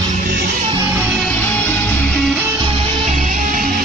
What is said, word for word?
(no speech)